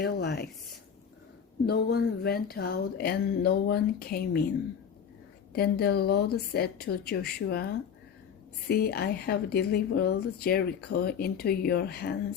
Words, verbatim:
realized no one went out and no one came in. Then the Lord said to Joshua, "See, I have delivered Jericho into your hands,